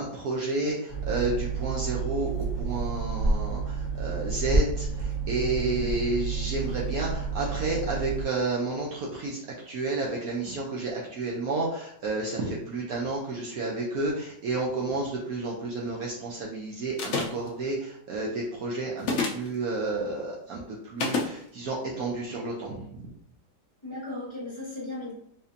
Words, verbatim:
un projet euh, du point zéro au point euh, Z, et j'aimerais bien, après, avec euh, mon entreprise actuelle, avec la mission que j'ai actuellement, euh, ça fait plus d'un an que je suis avec eux, et on commence de plus en plus à me responsabiliser, à m'accorder euh, des projets un peu plus, euh, un peu plus, disons, étendus sur le temps. D'accord, ok, mais ça c'est bien, mais